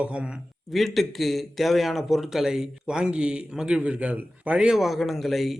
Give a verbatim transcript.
வீட்டுக்கு தேவையான பொருட்களை வாங்கி மகிழ்வீர்கள். பழைய வாகனங்களை